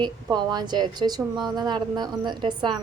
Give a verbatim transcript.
പോവാൻ വിചാരിച്ചു. ചുമ്മാ ഒന്ന് നടന്ന് ഒന്ന് രസമാണ്.